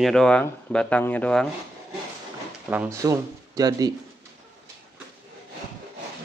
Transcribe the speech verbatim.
doang, batangnya doang langsung jadi.